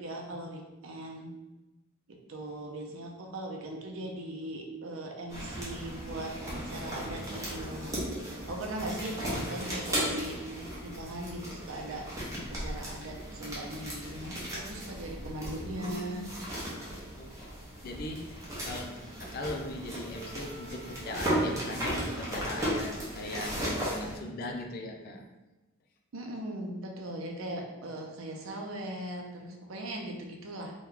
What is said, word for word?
Ya kalau weekend itu biasanya aku kalau weekend tuh jadi eh, M C buat acara adat gitu. Aku pernah nggak sih jadi misalkan gitu suka ada acara adat Sundanya gitu, aku suka jadi pemandunya. Jadi kalau kalau lebih jadi M C untuk acara ya bukan acara adat kayak Sunda gitu ya kak. Mm-mm, betul, jadi kayak eh, kayak sawer, terus pokoknya yang gitu-gitulah.